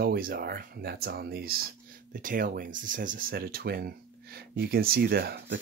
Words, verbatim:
always are, and that's on these the tail wings. This has a set of twin. You can see the the